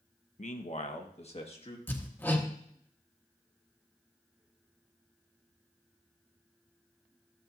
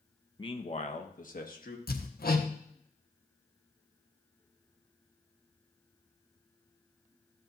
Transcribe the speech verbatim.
Meanwhile, the Sestrou